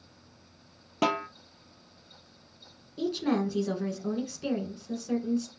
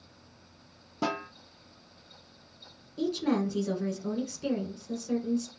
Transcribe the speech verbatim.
Each man sees over his own experience a certain